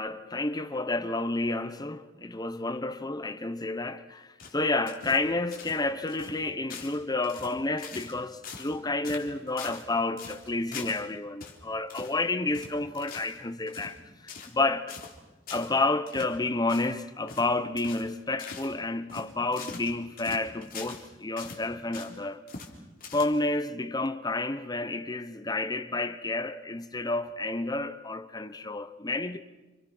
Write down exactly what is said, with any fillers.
Uh, thank you for that lovely answer. It was wonderful, I can say that. So, yeah, kindness can absolutely include uh, firmness because true kindness is not about pleasing everyone or avoiding discomfort, I can say that. But about uh, being honest, about being respectful, and about being fair to both yourself and other. Firmness become kind when it is guided by care instead of anger or control. Many